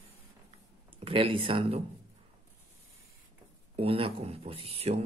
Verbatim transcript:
realizando una composición